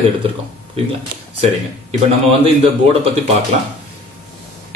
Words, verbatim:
எடுத்திருக்கோம். சரிங்களா? சரிங்க. இப்ப நம்ம வந்து இந்த போர்டை பத்தி பார்க்கலாம்.